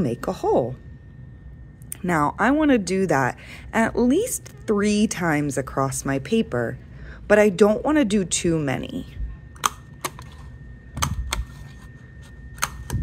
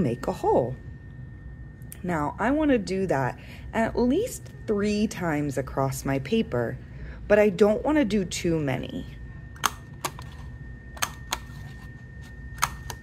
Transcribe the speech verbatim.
make a hole. Now, I want to do that at least three times across my paper, but I don't want to do too many.